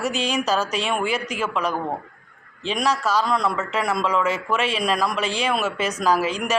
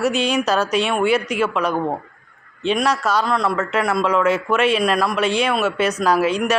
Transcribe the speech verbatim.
தகுதியையும் தரத்தையும் உயர்த்திக்க பழகுவோம். என்ன காரணம், நம்மள்கிட்ட நம்மளுடைய குறை என்ன, நம்மளை ஏன் அவங்க பேசுனாங்க, இந்த